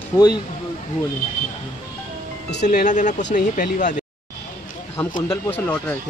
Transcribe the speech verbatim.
कोई वो नहीं, उससे लेना देना कुछ नहीं है। पहली बात हम कुंडलपुर से लौट रहे थे।